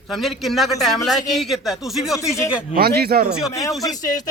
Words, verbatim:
ਸਮਝੇ ਕਿੰਨਾ ਕੁ ਟਾਈਮ ਲਾਇਆ, ਕੀ ਕੀਤਾ ਤੁਸੀਂ ਵੀ ਉੱਥੇ ਹੀ ਸੀਗੇ। ਹਾਂਜੀ ਸਰ ਤੁਸੀਂ ਉੱਥੇ ਤੁਸੀਂ